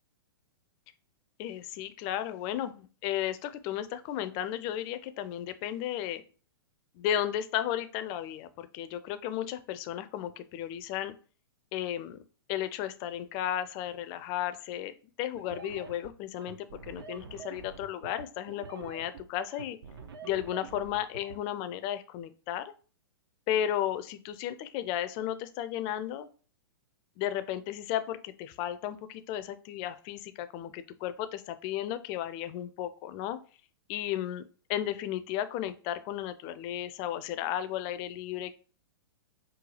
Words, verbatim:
Eh, sí, claro. Bueno, eh, esto que tú me estás comentando, yo diría que también depende de, de dónde estás ahorita en la vida, porque yo creo que muchas personas como que priorizan em, el hecho de estar en casa, de relajarse, de jugar videojuegos, precisamente porque no tienes que salir a otro lugar, estás en la comodidad de tu casa y de alguna forma es una manera de desconectar. Pero si tú sientes que ya eso no te está llenando, de repente sí sea porque te falta un poquito de esa actividad física, como que tu cuerpo te está pidiendo que varíes un poco, ¿no? Y mm, en definitiva, conectar con la naturaleza o hacer algo al aire libre